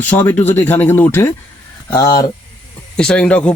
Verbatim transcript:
সব একটু যদি এখানে কিন্তু উঠে। আর স্টারিংটাও খুব